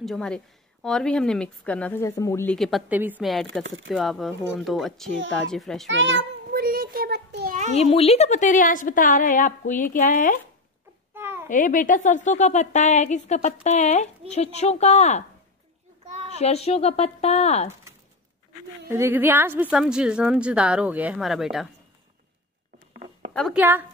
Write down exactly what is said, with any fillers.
जो हमारे और भी हमने मिक्स करना था, जैसे मूली के पत्ते भी इसमें ऐड कर सकते हो आप, हो तो अच्छे ताजे फ्रेश वाले। मूली के पत्ते हैं। ये मूली का पत्ते रियांश बता रहा है आपको, ये क्या है? ए बेटा सरसों का पत्ता है। किसका पत्ता है? छुच्छों का, सरसों का पत्ता। रियांश भी समझ समझदार हो गया हमारा बेटा। अब क्या